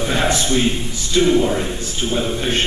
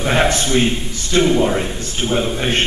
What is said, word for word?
Perhaps we still worry as to whether patients